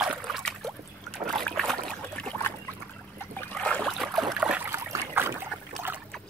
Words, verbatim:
(no speech)